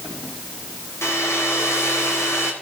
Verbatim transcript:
(no speech)